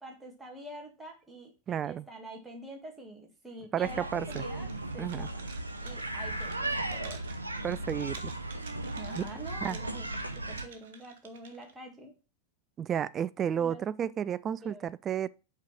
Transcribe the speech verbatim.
parte está abierta y Claro, están ahí pendientes y si para tiene la escaparse. posibilidad, se Ajá, escapan. Y hay que, pero perseguirlo. ajá, no, Ah, imagínate que te perseguir un gato en la calle. ya, este, lo no, otro que quería que consultarte